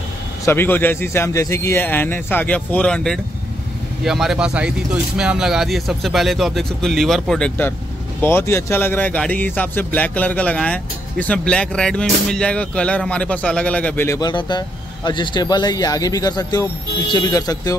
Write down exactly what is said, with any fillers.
सभी को जैसी सैम, जैसे कि ये एन एस आ गया फोर हंड्रेड, ये हमारे पास आई थी तो इसमें हम लगा दिए। सबसे पहले तो आप देख सकते हो लीवर प्रोटेक्टर, बहुत ही अच्छा लग रहा है। गाड़ी के हिसाब से ब्लैक कलर का लगाए हैं। इसमें ब्लैक रेड में भी मिल जाएगा, कलर हमारे पास अलग अलग अवेलेबल रहता है। एडजस्टेबल है, ये आगे भी कर सकते हो पीछे भी कर सकते हो।